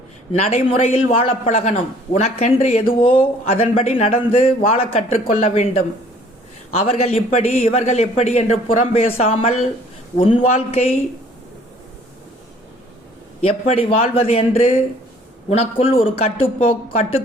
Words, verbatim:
நடைமுறையில் வாழ பழகணும். உனக்கென்று எதுவோ அதன்படி நடந்து வாழ கற்றுக்கொள்ள வேண்டும். அவர்கள் இப்படி இவர்கள் எப்படி என்று புறம் பேசாமல் உன் வாழ்க்கை எப்படி வாழ்வது என்று உனக்குள் ஒரு கட்டுப்போ கட்டு